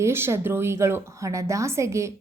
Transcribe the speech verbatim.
ದೇಶದ್ರೋಹಿಗಳು ಹಣದಾಸೆಗೆ